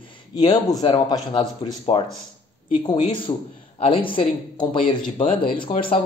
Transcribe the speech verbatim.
e ambos eram apaixonados por esportes. E com isso, além de serem companheiros de banda, eles conversavam